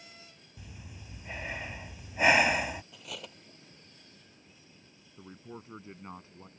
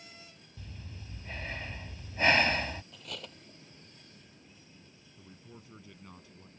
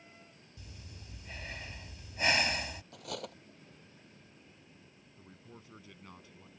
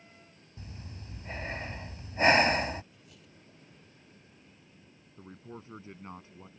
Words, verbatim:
The reporter did not want